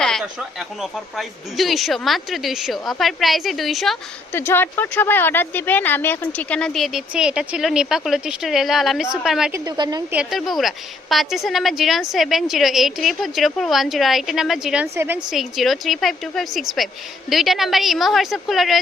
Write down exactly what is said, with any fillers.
চারশো এখন offer price দুইশো, মাত্র দুইশো, অফার প্রাইসে দুইশো। তো ঝটপট সবাই অর্ডার দিবেন। আমি এখন ঠিকানা দিয়ে দিচ্ছি। এটা ছিল নিপা কুলতিষ্ঠ রেল আলামী সুপার মার্কেট, দোকান নং তিয়াত্তর, বগুড়া। পাঁচের number zero seven zero eight three four zero four one zero, আরেকটা number zero seven six zero three five two five six five. দুইটা নাম্বারে ইমো হোয়াটসঅ্যাপ খোলা রয়েছে।